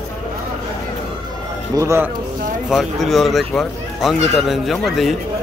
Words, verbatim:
Burada farklı bir ördek var. Angıt'a benziyor ama değil.